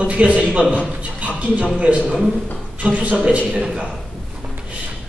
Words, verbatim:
어떻게 해서 이번 바, 바뀐 정부에서는 저출산 대책이 되는가?